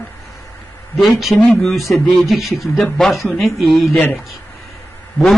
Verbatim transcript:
ve çene göğüse değecek şekilde baş öne eğilerek boyun